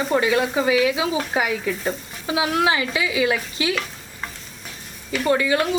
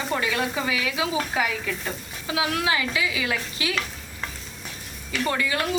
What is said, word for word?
പൊടികളൊക്കെ വേഗം കുക്കായി കിട്ടും. അപ്പം നന്നായിട്ട് ഇളക്കി ഈ പൊടികളും